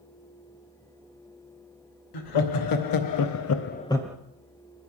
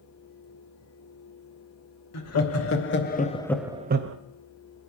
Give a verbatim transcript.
(no speech)